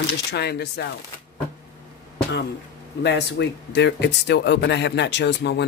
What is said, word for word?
I'm just trying this out. Um, last week, there it's still open. I have not chose my one.